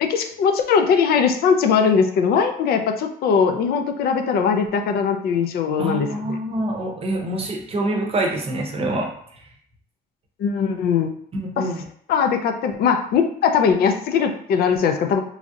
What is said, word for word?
メキシコ、もちろん手に入るし、産地もあるんですけど、ワインがやっぱちょっと日本と比べたら割高だなっていう印象なんですよね。ああ、おえ、もし興味深いですね、それは。うんうん。ま、スうんうん。ーパーで買ってま、日本が多分安すぎるっていうのあるじゃないですか、多分